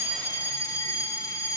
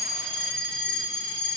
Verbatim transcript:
(no speech)